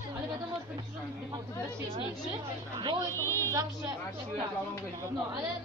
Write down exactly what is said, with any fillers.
ale wiadomo, że ten krzyżowy jest de facto bezpieczniejszy, bo zawsze tak, no ale